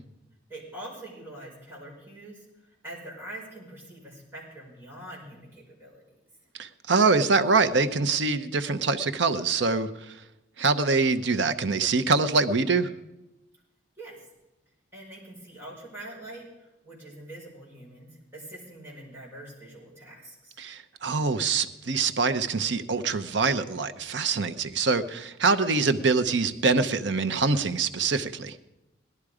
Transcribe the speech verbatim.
They also utilize Keller cues, as their eyes can perceive a spectrum beyond human capabilities. Oh, is that right? They can see different types of colors. So how do they do that? Can they see colors like we do? Yes, and they can see ultraviolet light, which is invisible to humans, assisting them in diverse visual tasks. Oh, s- these spiders can see ultraviolet light. Fascinating. So how do these abilities benefit them in hunting specifically?